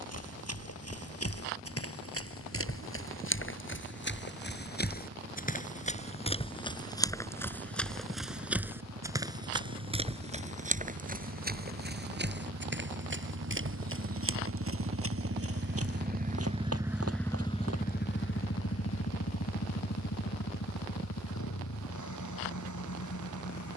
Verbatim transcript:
(no speech)